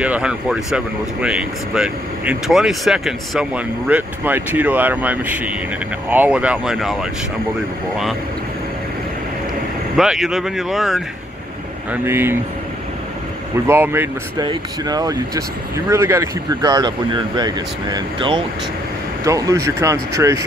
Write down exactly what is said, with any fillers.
The other one forty-seven was wings, but in twenty seconds someone ripped my Tito out of my machine, and all without my knowledge. Unbelievable, huh? But you live and you learn. I mean, we've all made mistakes, you know. You just, you really got to keep your guard up when you're in Vegas, man. Don't, don't lose your concentration.